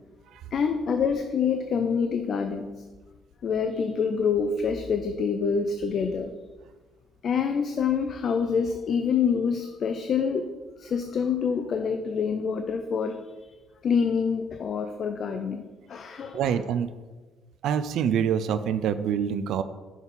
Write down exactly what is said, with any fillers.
And others create community gardens where people grow fresh vegetables together. And some houses even use special system to collect rainwater for cleaning or for gardening. Right, and I have seen videos of interbuilding gardens